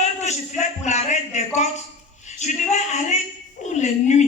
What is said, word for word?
que je faisais pour la reine des côtes, je devais aller pour les nuits.